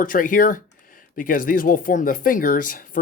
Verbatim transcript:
right here, because these will form the fingers for